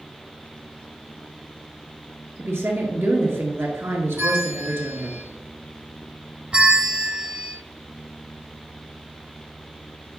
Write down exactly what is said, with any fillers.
To be second in doing a thing of that kind is worse than never doing it.